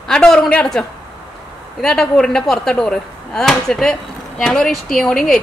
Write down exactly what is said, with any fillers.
ആ ഡോറും കൂടി അടച്ചോ. ഇതാട്ടോ കൂടിൻ്റെ പുറത്തെ ഡോറ്. അത് അടച്ചിട്ട് ഞങ്ങളൊരു ഇഷ്ടിയും കൂടിയും കയറ്റി.